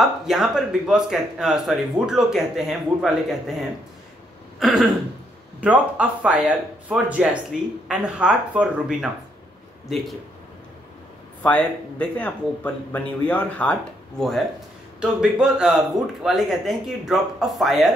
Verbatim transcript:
अब यहाँ पर बिग बॉस कहते सॉरी वुड लोग कहते हैं, वुड वाले कहते हैं drop a fire for जैस्ली and heart for Rubina. देखिए फायर देखते हैं आप वो ऊपर बनी हुई है और हार्ट वो है। तो बिग बॉस वुड वाले कहते हैं कि ड्रॉप अ फायर